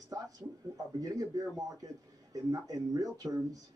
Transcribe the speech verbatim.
Stocks are beginning a bear market in, in real terms.